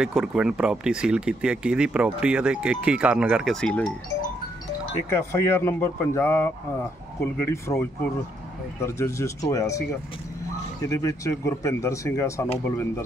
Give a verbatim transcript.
कुरकविंड property seal की है, कि प्रॉपर्टी है की कारण करके सील हुई? एक एफ आई आर नंबर पचास कुलगड़ी फिरोजपुर दर्ज रजिस्टर होया सीगा। इहदे विच गुरपिंदर सिंह है सानो बलविंदर